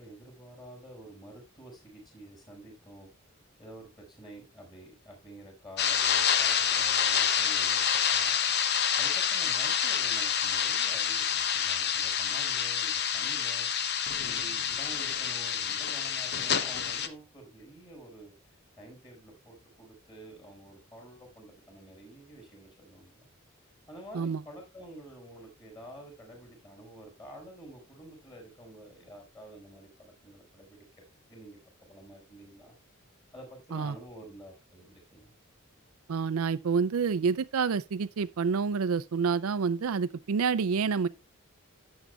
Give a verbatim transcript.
எதிர்பாராத ஒரு மருத்துவ சிகிச்சையை சந்தித்தோம். ஏதோ ஒரு பிரச்சனை அப்படி அப்படிங்கிற கால அதுக்கப்புறம் மருத்துவர்கள் நமக்கு நிறைய அறிவு கொடுத்துருக்காங்க. இதை பண்ணாங்க, இதை பண்ணுங்க, இப்படிதான் இருக்கணும், எந்த கவனமாக இருக்கணும். அவங்க வந்து ஒரு பெரிய ஒரு டைம் டேபிளை போட்டு கொடுத்து அவங்க ஒரு ஃபாலோ பண்ணுறதுக்கான நிறைய விஷயங்கள் சொல்லுவாங்க. அந்த மாதிரி ஆமா. பழக்கங்கள் உங்களுக்கு ஏதாவது கடைபிடித்த அனுபவம் இருக்கா? அல்லது உங்கள் குடும்பத்தில் இருக்கவங்க யாருக்காவது அந்த மாதிரி பழக்கங்களை கடைபிடிக்கிறதுக்கு நீங்கள் பக்கபலமாக இருந்தீங்களா? அதை ஆ, பற்றின அனுபவம் இருந்தால் பகிர்ந்துக்கங்க. ஆ நான் இப்போ வந்து எதுக்காக சிகிச்சை பண்ணோங்கிறத சொன்னா தான் வந்து, அதுக்கு பின்னாடி ஏன் நம்ம